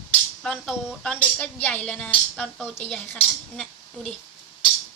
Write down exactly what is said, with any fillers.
ตอนโตตอนเด็กก็ใหญ่แล้วนะตอนโตจะใหญ่ขนาดนี้นะดูดิ